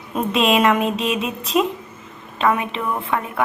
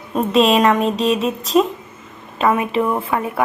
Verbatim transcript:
দেন আমি দিয়ে দিচ্ছি টমেটো ফালি